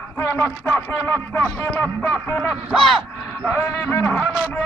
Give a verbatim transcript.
في مكة في مكة في مكة في مكة علي بن حمد